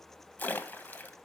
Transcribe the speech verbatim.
(no speech)